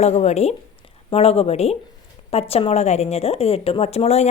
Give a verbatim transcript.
മുളക് പൊടി മുളക് പൊടി പച്ചമുളക് അരിഞ്ഞത് ഇതിട്ടു. പച്ചമുളക്